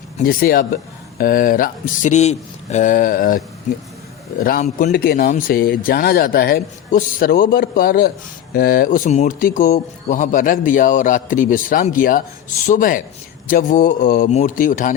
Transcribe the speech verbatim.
जिसे अब श्री रामकुंड के नाम से जाना जाता है। उस सरोवर पर उस मूर्ति को वहाँ पर रख दिया और रात्रि विश्राम किया। सुबह जब वो मूर्ति उठाने